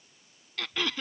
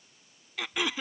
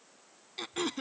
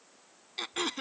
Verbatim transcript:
(no speech)